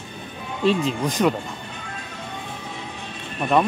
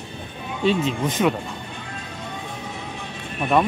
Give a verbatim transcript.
エンジン後ろだな。まあ